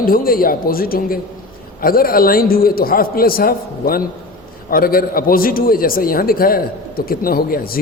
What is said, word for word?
होंगे या अपोजिट होंगे। अगर अलाइंड हुए तो हाफ प्लस हाफ वन, और अगर अपोजिट हुए जैसा यहाँ दिखाया है तो कितना हो गया,